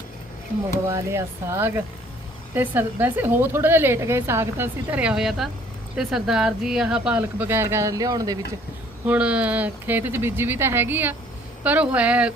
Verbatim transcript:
ਮੰਗਵਾ ਲਿਆ ਸਾਗ ਤੇ ਵੈਸੇ ਹੋ ਥੋੜਾ ਜਿਹਾ ਲੇਟ ਗਏ, ਸਾਗ ਤਾਂ ਅਸੀਂ ਧਰਿਆ ਹੋਇਆ ਤਾਂ ਤੇ ਸਰਦਾਰ ਜੀ ਆਹ ਪਾਲਕ ਵਗੈਰਾ ਲਿਆਉਣ ਦੇ ਵਿੱਚ ਹੁਣ ਖੇਤ 'ਚ ਬੀਜੀ ਵੀ ਤਾਂ ਹੈਗੀ ਆ ਪਰ ਉਹ ਹੈ